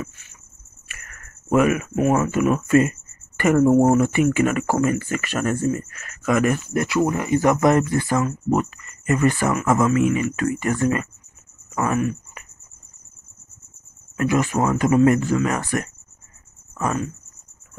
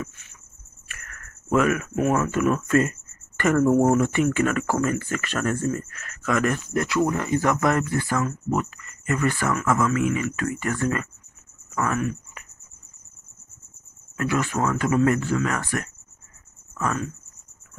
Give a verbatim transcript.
Well, I want to know if you tell me what you think in the comment section, you see me. Because the, the tune is a vibes song, but every song have a meaning to it, you see me. And I just want to know meds me I say. And